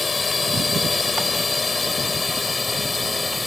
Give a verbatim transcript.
(no speech)